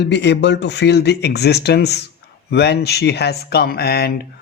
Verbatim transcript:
be able to feel the existence when she has come, and